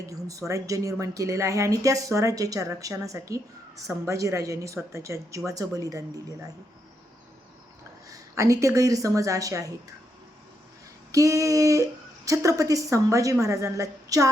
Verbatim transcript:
घेऊन स्वराज्य निर्माण केलेलं आहे आणि त्या स्वराज्याच्या रक्षणासाठी संभाजीराजांनी स्वतःच्या जीवाचं बलिदान दिलेलं आहे. आणि ते गैरसमज असे आहेत की छत्रपती संभाजी महाराजांना चार